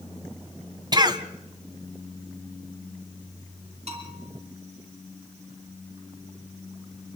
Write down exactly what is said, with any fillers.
(no speech)